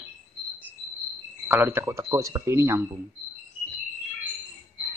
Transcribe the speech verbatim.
Kalau ditekuk-tekuk seperti ini nyambung.